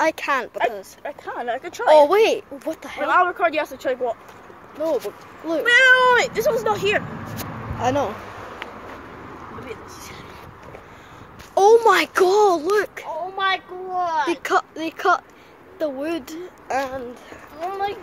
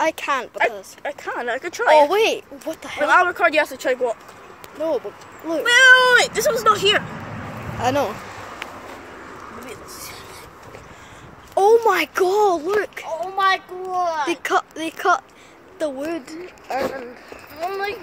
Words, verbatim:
I can't because... I, I can, I can try. Oh, wait. What the hell? Well, Alucard, you have to try go up. No, but look. Wait, wait, wait. This one's not here. I know. Oh my god, look. Oh my god. They cut, they cut the wood and... Oh my